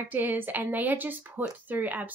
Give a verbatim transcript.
characters, and they are just put through absolutely